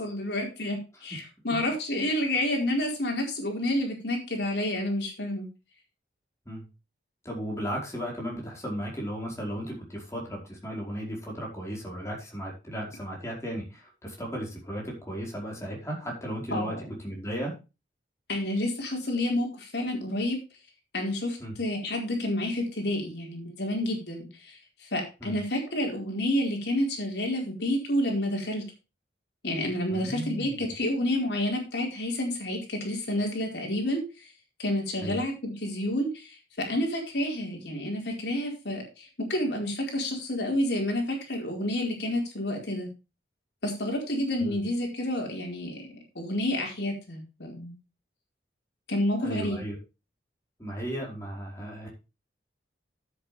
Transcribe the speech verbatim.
دلوقتي يعني، ما أعرفش إيه اللي جاي إن أنا أسمع نفس الأغنية اللي بتنكد عليَّ، أنا مش فاهمة. إمم. طب وبالعكس بقى كمان بتحصل معاكِ اللي هو مثلًا لو أنتِ كنتِ في فترة بتسمعي الأغنية دي في فترة كويسة ورجعتِ سمعتِ لها سمعتيها تاني، تفتكري الذكريات الكويسة بقى ساعتها، حتى لو أنتِ دلوقتي آه. كنتِ متضايقة؟ أنا لسه حاصل ليّا موقف فعلًا قريب، أنا إمم، شُفت حد كان معايا في ابتدائي يعني من زمان جدًا، فأنا إمم، فاكرة الأغنية اللي كانت شغالة في بيته لمّا دخلته، يعني أنا لمّا دخلت البيت كانت إمم، في أغنية معيّنة بتاعة هيثم سعيد كانت لسه نازلة تقريبًا، كانت شغالة أيوه، على التلفزيون، فأنا فاكراها، يعني أنا فاكراها فممكن أبقى مش فاكرة الشخص ده أوي زي ما أنا فاكرة الأغنية اللي كانت في الوقت ده، فاستغربت جدًا إن إمم، دي ذاكرة يعني أغنية أحيتها، فكان موقف أيوه، غريب. أيوه. ما هي ما